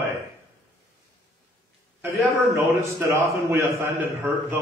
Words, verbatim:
Have you ever noticed that often we offend and hurt those